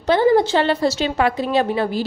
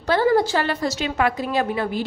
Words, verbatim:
இப்போ தான் நம்ம சேனலை ஃபஸ்ட் டைம் பார்க்குறீங்க அப்படின்னா வீடியோ